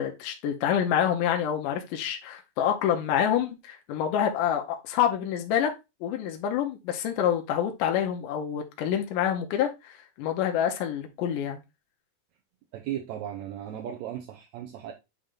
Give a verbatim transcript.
تش تتعامل معاهم يعني أو ما عرفتش تتأقلم معاهم، الموضوع هيبقى أ صعب بالنسبة لك وبالنسبة لهم، بس أنت لو اتعودت عليهم أو اتكلمت معاهم وكده، الموضوع هيبقى أسهل للكل يعني. أكيد طبعًا، أنا أنا برضه أنصح أنصح